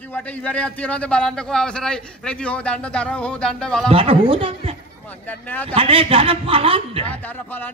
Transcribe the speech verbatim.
වට ඉවරයක් තියනවාද බලන්නකෝ අවසරයි රෙදි හොදන්න දර හොදන්න බලන්න හොදන්න මන් දන්නේ නැහැ අනේ දර බලන්න ආ දර බලන්න